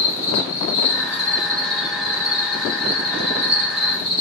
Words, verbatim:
(no speech)